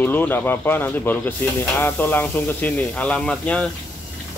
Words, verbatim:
Dulu enggak apa-apa, nanti baru ke sini atau langsung ke sini. Alamatnya